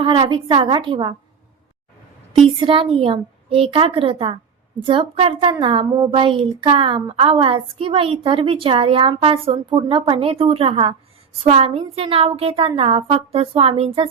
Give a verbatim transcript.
ठराविक जागा ठेवा. तिसरा नियम, एकाग्रता. जप करताना मोबाईल, काम, आवाज किंवा इतर विचार यांपासून पूर्णपणे दूर राहा. स्वामींचे नाव घेताना फक्त स्वामींचा